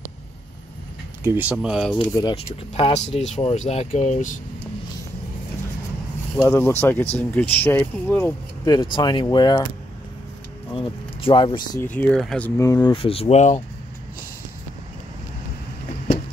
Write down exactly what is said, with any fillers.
Give you some a uh, little bit extra capacity as far as that goes. Leather looks like it's in good shape. A little bit of tiny wear on the driver's seat here. Has a moonroof as well.